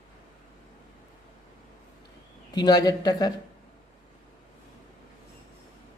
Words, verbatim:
তিন হাজার টাকার